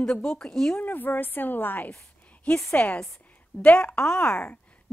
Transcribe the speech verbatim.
In the book Universe and Life, he says, there are